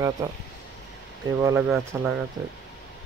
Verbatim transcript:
था, ये वाला भी अच्छा लगा था।